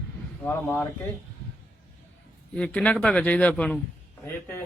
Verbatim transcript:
ਵਾਲ ਮਾਰ ਕੇ। ਇਹ ਕਿੰਨਾ ਕੁ ਧਾਗਾ ਚਾਹੀਦਾ ਆਪਾਂ ਨੂੰ? ਇਹ ਤੇ